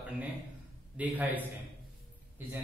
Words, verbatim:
આપણને દેખાય છે.